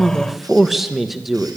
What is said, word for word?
Father forced me to do it.